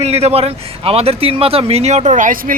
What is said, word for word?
নিতে পারেন। আমাদের তিন মাথা মিনি অটো রাইস মিল